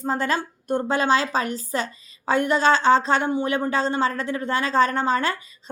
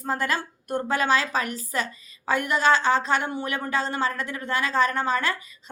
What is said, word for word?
ഹൃദയസ്പന്ദനം, ദുർബലമായ പൾസ്. വൈദ്യുത ആഘാതം മൂലമുണ്ടാകുന്ന മരണത്തിന്റെ പ്രധാന കാരണമാണ്